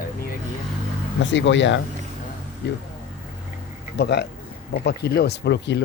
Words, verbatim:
Masih goyang. Yuk. Baka berapa kilo? sepuluh kilo.